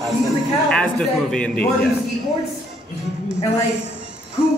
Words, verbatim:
He's the cow. Asdf movie, indeed. Yes. Skateboards, and like who